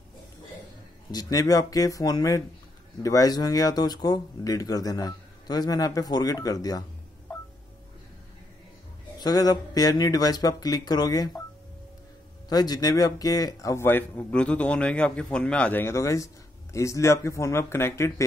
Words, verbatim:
जितने भी आपके फ़ोन में डिवाइस होंगे या तो उसको डिलीट कर देना है। तो गाइस मैंने यहाँ पे फॉरगेट कर दिया। सो गाइस अब पेयर न्यू डिवाइस पे आप क्लिक करोगे तो गाइस जितने भी आपके अब वाई ब्लूटूथ ऑन होंगे आपके फ़ोन में आ जाएंगे। तो गाइस इसलिए आपके फ़ोन में आप कनेक्टेड